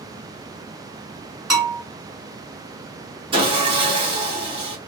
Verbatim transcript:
(no speech)